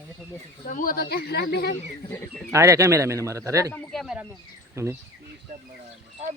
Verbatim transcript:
અરે કેમેરામેન અમારા રેડી